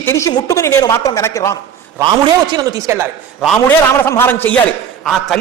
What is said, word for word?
తెలిసి ముట్టుకుని నేను మాత్రం వెనక్కి రాను. రాముడే వచ్చి నన్ను తీసుకెళ్ళాలి, రాముడే రావణ సంహారం చెయ్యాలి. ఆ